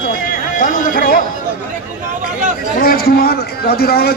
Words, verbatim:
Rajkumar Raju Rawat